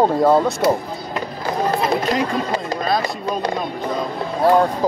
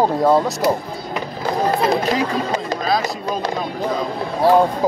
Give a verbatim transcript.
Y'all, let's go. We can't complain. We're actually rolling numbers, y'all.